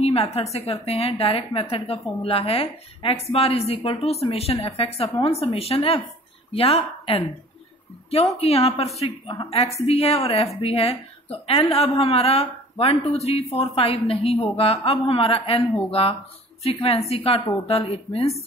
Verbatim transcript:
Method से करते हैं। डायरेक्ट मेथड का फॉर्मूला है x bar is equal to summation F x upon summation F या एन। क्योंकि यहाँ पर एक्स भी है और एफ भी है तो एन अब हमारा one two three four five नहीं होगा, अब हमारा एन होगा फ्रीक्वेंसी का टोटल। It means